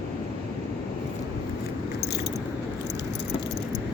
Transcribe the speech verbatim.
(no speech)